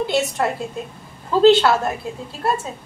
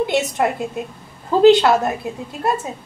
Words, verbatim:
Test হয় খেতে, খুবই স্বাদ হয় খেতে। ঠিক আছে।